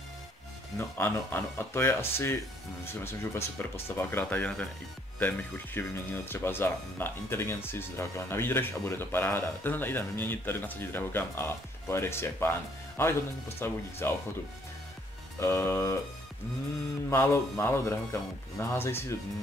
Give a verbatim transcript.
No ano, ano, a to je asi, hm, si myslím, že úplně super postava, akorát tady na ten item bych určitě vyměnil třeba za na inteligenci, z drahokam na výdrž a bude to paráda. Tenhle item vyměnit, tady nasadit drahokam a pojedeš si jak pán. Ale hodnotím postavu dík za ochotu. Uh, mm, málo, málo drahokamů, naházej si